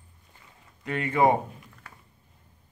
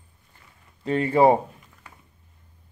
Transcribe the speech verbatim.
There you go.